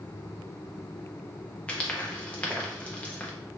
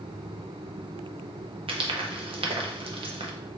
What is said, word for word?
(no speech)